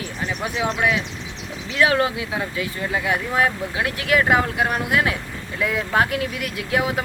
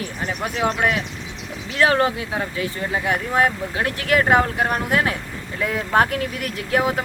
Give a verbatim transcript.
અને પછી આપણે બીજા વ્લોગની તરફ જઈશું. એટલે કે હજી ઘણી જગ્યાએ ટ્રાવેલ કરવાનું છે ને, એટલે બાકીની બીજી જગ્યાઓ